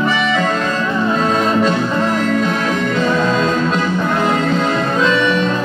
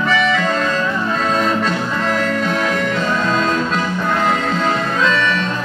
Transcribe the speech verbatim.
(no speech)